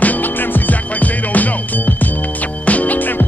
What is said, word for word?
M Cs act like they don't know.